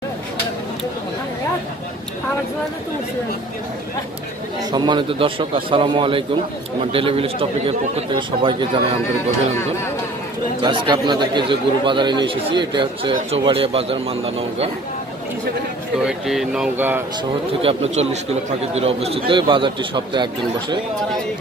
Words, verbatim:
সম্মানিত দর্শক, আসসালামু আলাইকুম। আমার ডেইলি ভিলেজ টপিকের পক্ষ থেকে সবাইকে জানাই আন্তরিক অভিনন্দন। আজকে আপনাদেরকে যে গরু বাজারে নিয়ে এসেছি, এটা হচ্ছে চৌবাড়িয়া বাজার, মান্দা, নওগাঁ। তো এটি নওগাঁ শহর থেকে আপনার চল্লিশ কিলো ফাঁকি দূরে অবস্থিত। এই বাজারটি সপ্তাহে একদিন বসে।